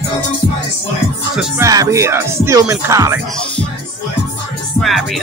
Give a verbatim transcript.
Subscribe here, Stillman College. Subscribe here.